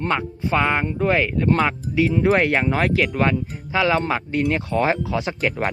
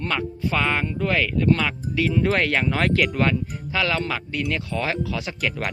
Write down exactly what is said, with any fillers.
หมักฟางด้วยหมักดินด้วยอย่างน้อยเจ็ดวันถ้าเราหมักดินเนี่ยขอขอสักเจ็ดวัน